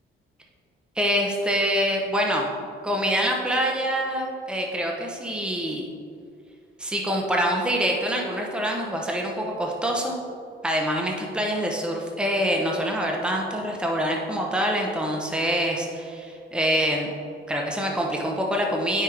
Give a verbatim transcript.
Este, bueno, comida en la playa, eh, creo que si, si compramos directo en algún restaurante nos va a salir un poco costoso. Además, en estas playas de surf eh, no suelen haber tantos restaurantes como tal, entonces eh, creo que se me complica un poco la comida.